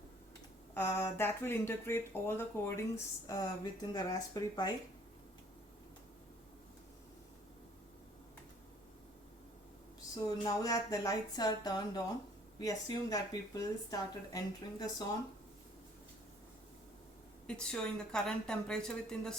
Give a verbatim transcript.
uh, that will integrate all the codings uh, within the Raspberry Pi. So now that the lights are turned on, we assume that people started entering the zone. It's showing the current temperature within the